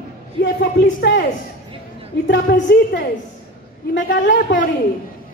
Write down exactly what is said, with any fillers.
οι εφοπλιστές, οι τραπεζίτες, οι μεγαλέμποροι,